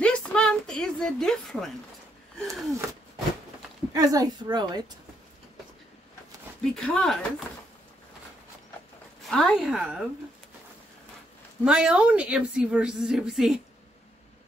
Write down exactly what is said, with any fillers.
This month is a different. As I throw it, because I have my own Ipsy versus Ipsy